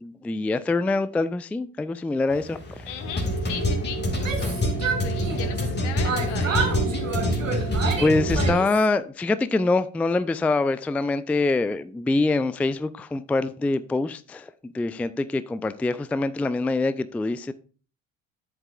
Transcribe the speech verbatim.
The Ethernaut, algo así, algo similar a eso. Ujú, sí, sí, sí. ¿Y ya la empezaste a ver? Pues estaba, fíjate que no, no la empezaba a ver, solamente vi en Facebook un par de posts de gente que compartía justamente la misma idea que tú dices.